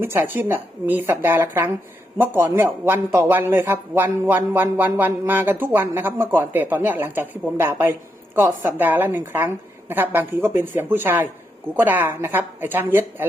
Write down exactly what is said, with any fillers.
มิจฉาชีพเนี่ยมีสัปดาห์ละครั้งเมื่อก่อนเนี่ยวันต่อวันเลยครับวันวันวันวันวันมากันทุกวันนะครับเมื่อก่อนแต่ตอนเนี้ยหลังจากที่ผมด่าไปก็สัปดาห์ละหนึ่งครั้งนะครับบางทีก็เป็นเสียงผู้ชายกูก็ด่านะครับไอ้ช่างเย็ด